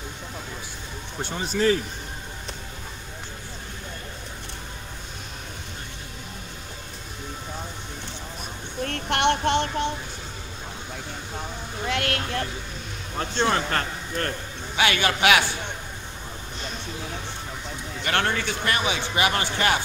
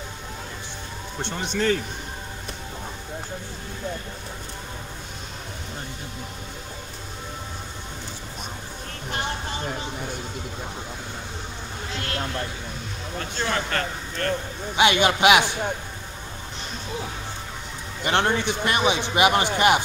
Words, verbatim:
Push on his knee. Sleeve, collar, collar, collar. Ready? Yep. Watch your arm, Pat. Good. Pat, you gotta pass. Get underneath his pant legs. Grab on his calf.